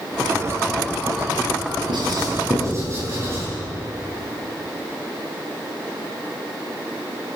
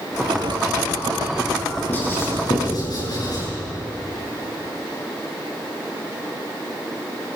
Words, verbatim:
(no speech)